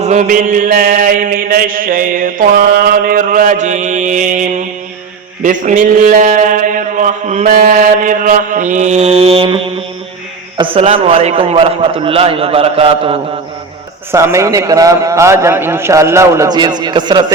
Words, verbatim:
أعوذ بالله من الشيطان الرجيم بسم الله الرحمن الرحيم السلام علیکم ورحمۃ اللہ وبرکاتہ۔ سامعین کرام، آج ہم انشاءاللہ العزیز کثرت